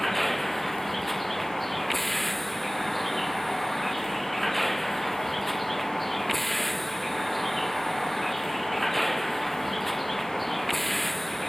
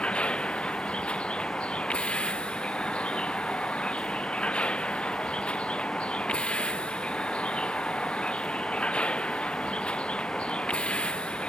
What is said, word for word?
(no speech)